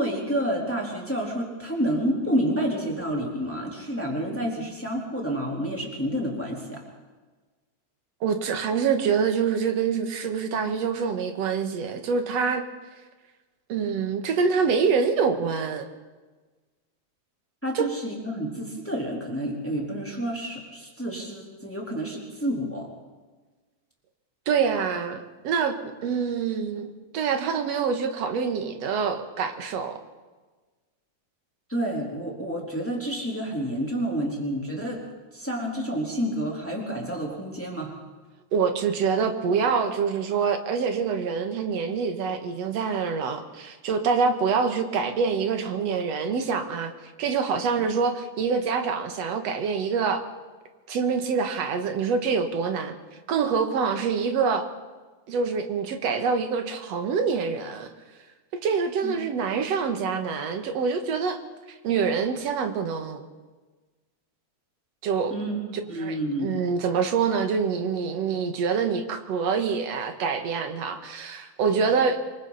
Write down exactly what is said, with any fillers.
作为一个大学教授，他能不明白这些道理吗？就是两个人在一起是相互的嘛，我们也是平等的关系啊。我这还是觉得就是这跟是是不是大学教授没关系，就是他，嗯，这跟他为人有关。他就是一个很自私的人，可能也不能说是自私，有可能是自我。对呀，那嗯，对呀，他都没有去考虑你的感受。对，我我觉得这是一个很严重的问题。你觉得像这种性格还有改造的空间吗？我就觉得不要，就是说，而且这个人他年纪在已经在那儿了，就大家不要去改变一个成年人。你想啊，这就好像是说一个家长想要改变一个青春期的孩子，你说这有多难？更何况是一个，就是你去改造一个成年人，这个真的是难上加难。就我就觉得女人千万不能。就嗯就是嗯嗯，怎么说呢？就你你你觉得你可以改变他，我觉得